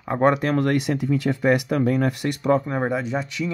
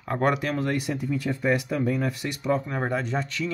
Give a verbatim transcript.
Agora temos aí cento e vinte F P S também no F seis Pro, que na verdade já tinha